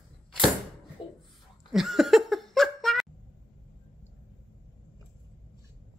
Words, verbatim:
Oh, fuck.